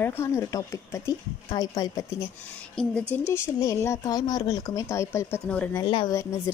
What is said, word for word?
அழகான ஒரு டாபிக் பற்றி தாய்ப்பால் பற்றிங்க. இந்த ஜென்ரேஷனில் எல்லா தாய்மார்களுக்குமே தாய்ப்பால் பற்றின ஒரு நல்ல அவேர்னஸ்